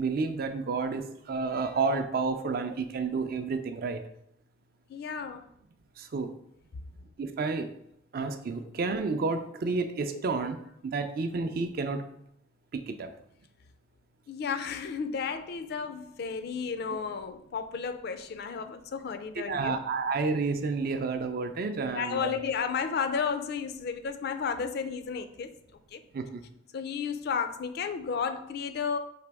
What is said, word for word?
believe that God is uh, all powerful and he can do everything, right? Yeah. So, if I ask you, can God create a stone that even he cannot pick it up? Yeah, that is a very, you know, popular question. I have also heard it earlier. Yeah, I recently heard about it, I and already, uh, my father also used to say, because my father said he's an atheist, okay? So he used to ask me, can God create a